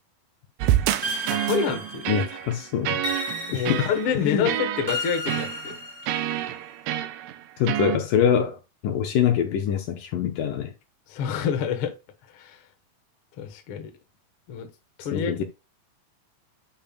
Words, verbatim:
これなんて。いや、そう。いや、完全に値段設定間違えてるやつ。ちょっとだからそれは教えなきゃビジネスの基本みたいなね。そうだね。確かに。とりあえず。